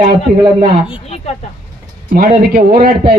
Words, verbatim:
ಆಸ್ತಿಗಳನ್ನ ಮಾಡೋದಕ್ಕೆ ಹೋರಾಡ್ತಾ